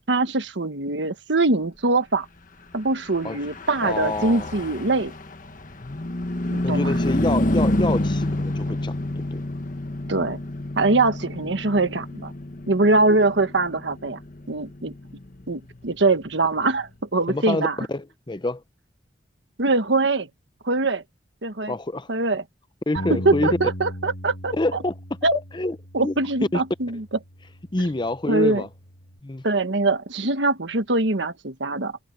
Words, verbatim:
它是属于私营作坊，它不属哦于大的经哦，济类，你懂吗？那就那些药药药企可能就会涨，对不对？对，它的药企肯定是会涨的。你不知道热会翻多少倍啊？你你你你这也不知道吗？我不什么翻信的。了多少倍？哪个？瑞辉、辉瑞、瑞哦，辉、辉辉瑞，辉瑞辉瑞我不知道那个疫苗辉辉瑞，瑞吗？嗯，对，那个其实它不是做疫苗起家的，